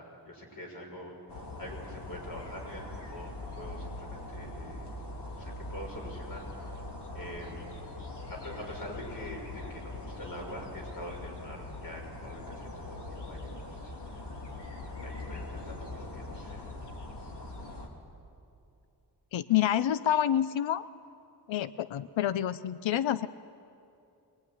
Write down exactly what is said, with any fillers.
Yo sé que es algo, algo que se puede trabajar, no puedo simplemente, o sea, que puedo solucionar. Eh, a, a pesar de que, de que nos gusta el agua, he estado en el mar ya en varias ocasiones en el baño. Ahí estoy intentando que lo entiendas. Okay, mira, eso está buenísimo, eh, pero, pero digo, si quieres hacer